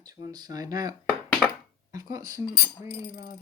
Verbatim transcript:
to one side. Now, I've got some really rather